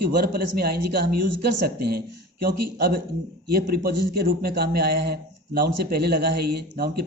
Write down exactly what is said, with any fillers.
कि वर प्लस में आईएनजी का हम यूज़ कर सकते हैं, क्योंकि अब ये प्रीपोजिशन के रूप में काम में आया है, नाउन से पहले लगा है, ये नाउन के